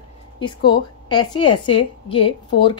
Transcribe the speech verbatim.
इसको ऐसे ऐसे ये फोर्क